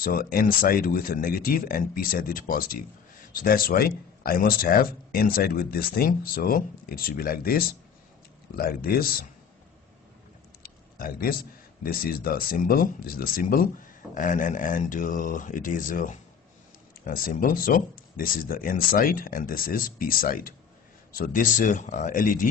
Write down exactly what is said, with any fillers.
So n side with a negative and p side with positive. So that's why I must have n side with this thing. So it should be like this, like this, like this. This is the symbol. This is the symbol, and and and uh, it is uh, a symbol. So this is the n side, and this is p side. So this uh, uh, L E D